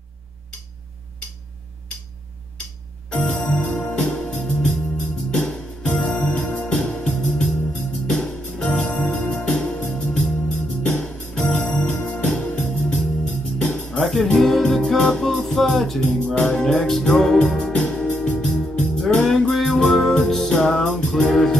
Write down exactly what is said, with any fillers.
I can hear the couple fighting right next door. Their angry words sound clear.